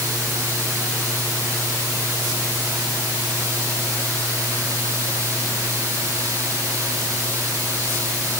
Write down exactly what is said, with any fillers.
(no speech)